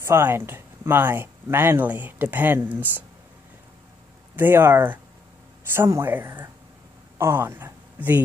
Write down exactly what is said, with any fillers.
find my manly depends. They are somewhere on the